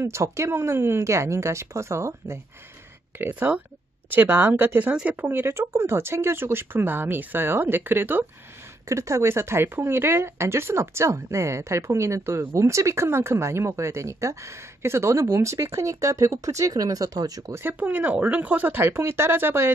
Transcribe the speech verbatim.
적게 먹는 게 아닌가 싶어서 네. 그래서 제 마음 같아선 새송이를 조금 더 챙겨주고 싶은 마음이 있어요. 근데 그래도 그렇다고 해서 달팽이를 안 줄 순 없죠. 네, 달팽이는 또 몸집이 큰 만큼 많이 먹어야 되니까. 그래서 너는 몸집이 크니까 배고프지? 그러면서 더 주고, 새송이는 얼른 커서 달팽이 따라잡아야